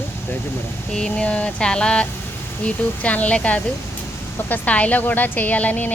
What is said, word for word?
ఈయన చాలా యూట్యూబ్ ఛానలే కాదు ఒక స్థాయిలో కూడా చేయాలని